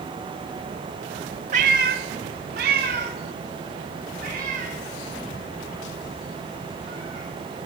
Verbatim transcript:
(no speech)